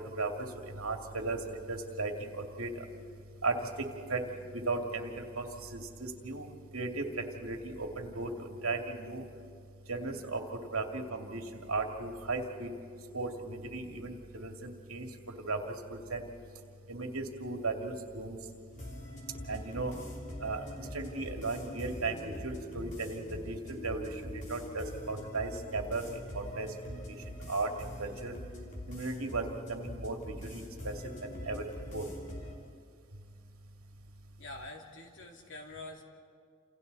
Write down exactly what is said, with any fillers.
photographers to enhance colors, adjust lighting, or create a artistic effect without chemical processes. This new creative flexibility opened door to entirely new genres of photography from digital art to high-speed sports imagery. Even journalism changed. Photographers could send images to the newsrooms and you know uh, instantly allowing real-time visual storytelling. The digital revolution did not just modernize cameras, it modernized communication, art, and culture. Humanity was becoming more visually expressive than ever before. Yeah, as digital cameras